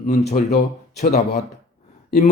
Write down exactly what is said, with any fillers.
눈초리로 쳐다보았다.